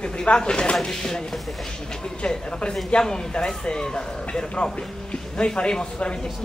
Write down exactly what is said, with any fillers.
privato per la gestione di queste cascine, quindi cioè, rappresentiamo un interesse da, vero e proprio. Noi faremo sicuramente